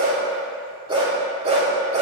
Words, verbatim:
(no speech)